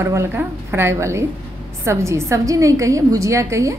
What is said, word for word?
परवल का फ्राई वाली सब्जी सब्जी नहीं कहिए, भुजिया कहिए,